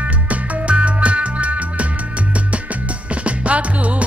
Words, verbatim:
Aku